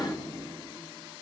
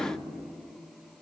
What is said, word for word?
(no speech)